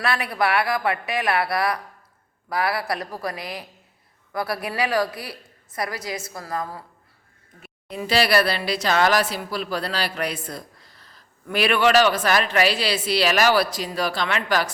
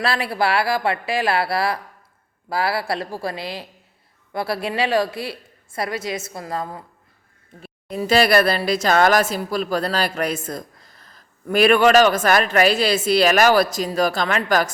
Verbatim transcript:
అన్నానికి బాగా పట్టేలాగా బాగా కలుపుకొని ఒక గిన్నెలోకి సర్వ్ చేసుకుందాము. ఇంతే కదండి, చాలా సింపుల్ పుదీనా రైస్. మీరు కూడా ఒకసారి ట్రై చేసి ఎలా వచ్చిందో కమెంట్ బాక్స్